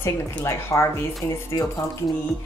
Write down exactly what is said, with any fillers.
technically like harvest, and it's still pumpkin-y.